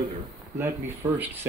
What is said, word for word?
Let me first say